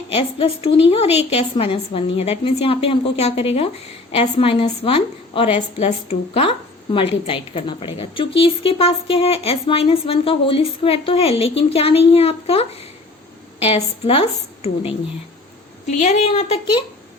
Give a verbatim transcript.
S plus two नहीं है और एक एस माइनस वन नहीं है। दैट मीन्स यहाँ पे हमको क्या करेगा, एस माइनस वन और एस प्लस टू का मल्टीप्लाइड करना पड़ेगा। चूंकि इसके पास क्या है, एस माइनस वन का होल स्क्वायर तो है, लेकिन क्या नहीं है आपका, एस प्लस टू नहीं है। क्लियर है यहाँ तक के?